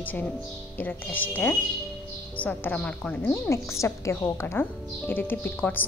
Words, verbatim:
Chain ಇರುತ್ತೆ ಅಷ್ಟೇ. So ಆ ಥರ ಮಾಡ್ಕೊಂಡಿದ್ದೀನಿ. ನೆಕ್ಸ್ಟ್ ಸ್ಟೆಪ್ಗೆ ಹೋಗೋಣ. ಈ ರೀತಿ ಪಿಕಾಟ್ಸ್